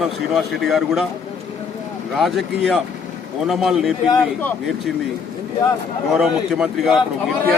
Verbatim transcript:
శ్రీనివాస్ రెడ్డి గారు కూడా రాజకీయ ఓనమాలు నేర్పింది నేర్చింది గౌరవ ముఖ్యమంత్రి గారు